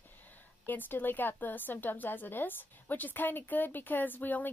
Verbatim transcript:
instantly got the symptoms as it is, which is kind of good because we only